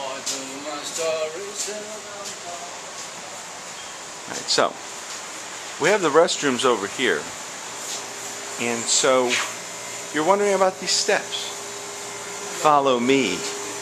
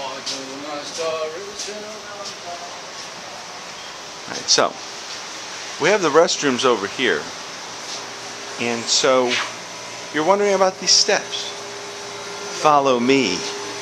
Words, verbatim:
Alright, so we have the restrooms over here, and so you're wondering about these steps. Follow me.